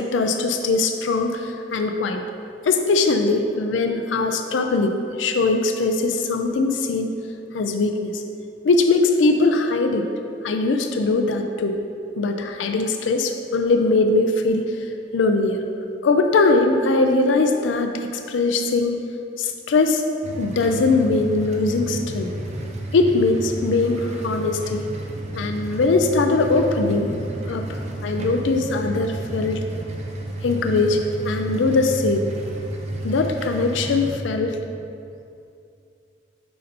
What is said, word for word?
us to stay strong and quiet, especially when our struggling. Showing stress is something seen as weakness, which makes people hide it. I used to do that too, but hiding stress only made me feel lonelier. Over time, I realized that expressing stress doesn't mean losing strength. It means being honest. And when I started opening up, I noticed others felt encouraged and do the same. That connection felt